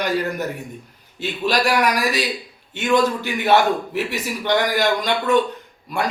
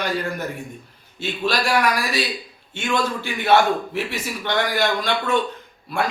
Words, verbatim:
చేయడం జరిగింది. ఈ కులగణన అనేది ఈ రోజు పుట్టింది కాదు. వీపీ సింగ్ ప్రధానిగా ఉన్నప్పుడు